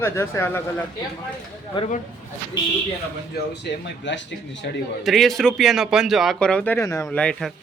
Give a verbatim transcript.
જશે અલગ અલગ બરોબર. ત્રીસ રૂપિયાનો પંજો આવશે, એમાં પ્લાસ્ટિકની સળી વાળો. ત્રીસ રૂપિયાનો પંજો આકોર આવતા રહ્યો ને લાઇટર.